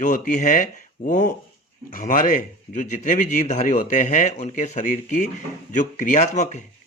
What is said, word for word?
जो होती है वो हमारे जो जितने भी जीवधारी होते हैं उनके शरीर की जो क्रियात्मक